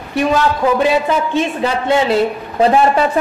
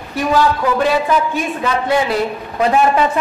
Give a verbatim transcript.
किंवा खोबऱ्याचा किस घातल्याने पदार्थाचा